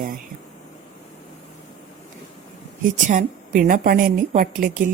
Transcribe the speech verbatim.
आहे. ही छान पिना पाण्याने वाटले गेली